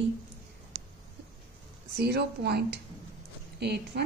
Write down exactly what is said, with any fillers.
zero point eight one